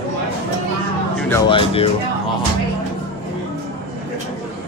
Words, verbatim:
You know I do. Uh-huh.